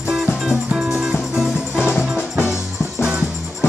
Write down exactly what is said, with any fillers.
(no speech)